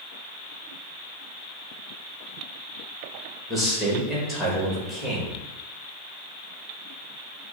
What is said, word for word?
The state and title of king.